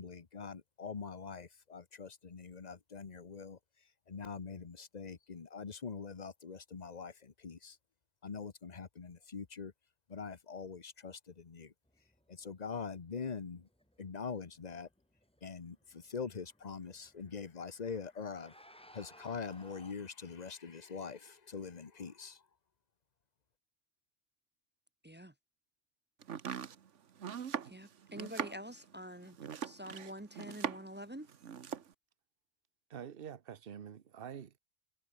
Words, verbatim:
God, all my life I've trusted in you and I've done your will, and now I made a mistake, and I just want to live out the rest of my life in peace. I know what's going to happen in the future, but I have always trusted in you. And so God then acknowledged that and fulfilled his promise and gave Isaiah or uh, Hezekiah more years to the rest of his life to live in peace. Yeah. Yeah. Anybody else on Psalm one ten and one eleven? Uh, yeah, Pastor Jim, I